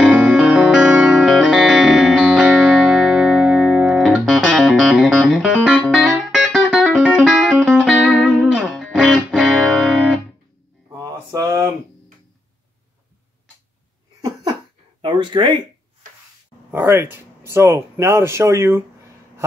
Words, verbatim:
Awesome. That works great. All right, so now to show you